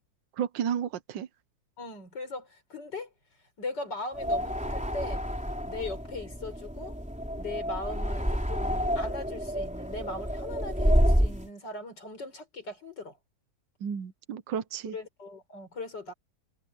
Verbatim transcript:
그렇긴 한 것 같아. 응, 그래서, 근데 내가 마음이 너무 힘들 때 내 옆에 있어주고 내 마음을 조금 안아줄 수 있는, 내 마음을 편안하게 해줄 수 있는 사람은 점점 찾기가 힘들어. 음, 뭐 그렇지. 그래서, 어, 그래서 나